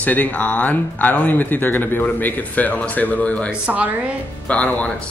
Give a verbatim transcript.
sitting on. I don't even think they're gonna be able to make it fit unless they literally like solder it. But I don't want it